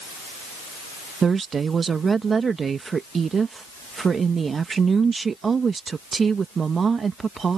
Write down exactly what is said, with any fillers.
Thursday was a red-letter day for Edith, for in the afternoon she always took tea with Mamma and Papa